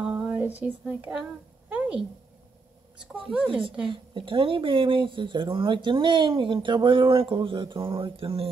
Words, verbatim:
Oh, she's like, uh, hey, what's going she on says, out there? The tiny baby says, I don't like the name. You can tell by the wrinkles, I don't like the name.